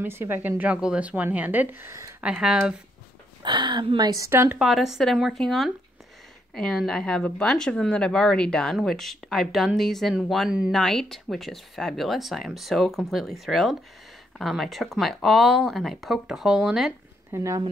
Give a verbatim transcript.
Let me see if I can juggle this one-handed. I have my stunt bodice that I'm working on, and I have a bunch of them that I've already done, which I've done these in one night, which is fabulous. I am so completely thrilled. Um, I took my awl and I poked a hole in it, and now I'm going